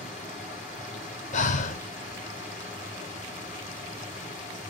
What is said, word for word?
(no speech)